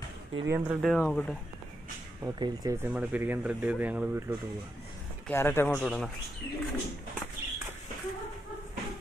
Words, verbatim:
പിരിയൻ thread നോക്കട്ടെ. Okay, ചേച്ചി നമ്മുടെ പിരിയൻ ത്രെഡ് ചെയ്ത് ഞങ്ങൾ വീട്ടിലോട്ട് പോവാം. ക്യാരറ്റ് അങ്ങോട്ട് വിടണം.